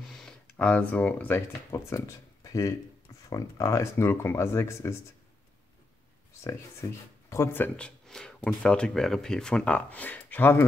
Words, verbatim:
Also sechzig Prozent P von A ist null Komma sechs, ist sechzig Prozent. Und fertig wäre P von A. Schauen wir